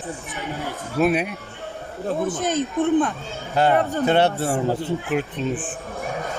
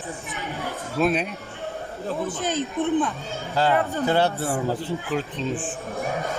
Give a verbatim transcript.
Bu ne? Bu şey hurma. Ha, Trabzon hurması kurutulmuş.